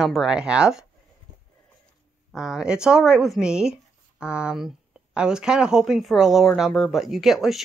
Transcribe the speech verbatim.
number I have. Uh, it's all right with me. Um, I was kind of hoping for a lower number, but you get what you